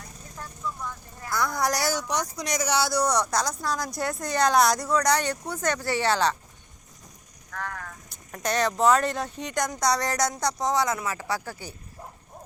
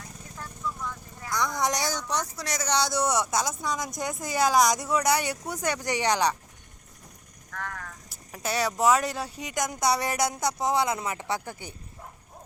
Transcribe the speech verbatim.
ఆహా లేదు, పోసుకునేది కాదు, తలస్నానం చేసేయాలా, అది కూడా ఎక్కువసేపు చెయ్యాలా. అంటే బాడీలో హీట్ అంతా వేడంతా పోవాలన్నమాట పక్కకి.